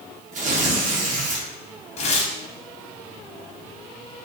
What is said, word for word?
(no speech)